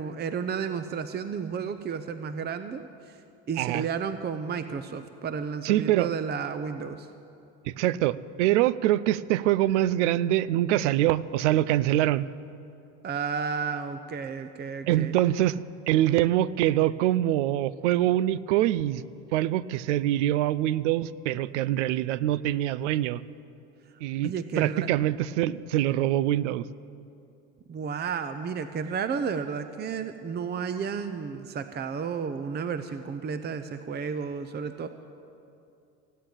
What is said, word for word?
Era una demostración de un juego que iba a ser más grande y Ajá. se aliaron con Microsoft para el Sí, lanzamiento de pero, la Windows. exacto, pero creo que este juego más grande nunca salió, o sea, lo cancelaron. Ah, ok, ok, ok. Entonces el demo quedó como juego único y fue algo que se adhirió a Windows, pero que en realidad no tenía dueño. Y Oye, qué raro. prácticamente se, se lo robó Windows. Wow, mira, qué raro de verdad que no hayan sacado una versión completa de ese juego, sobre todo.